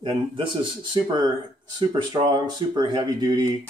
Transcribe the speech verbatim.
And this is super, super strong, super heavy duty.